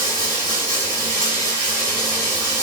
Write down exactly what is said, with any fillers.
(no speech)